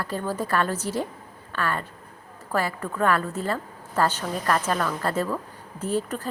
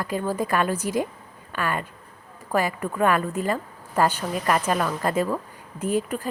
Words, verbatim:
শাকের মধ্যে কালো জিরে আর কয়েক টুকরো আলু দিলাম, তার সঙ্গে কাঁচা লঙ্কা দেব, দিয়ে একটুখানি